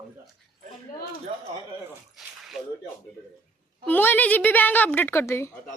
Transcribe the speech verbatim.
मुझे नहीं GB bank update कर देवी।